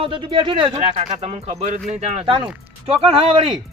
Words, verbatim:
તો તું બેઠું ને કાકા તમને ખબર જ નહીં જાણો તાનું ચોકન હા વળી